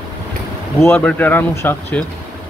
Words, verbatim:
ગુવાર બટેટાનું શાક છે.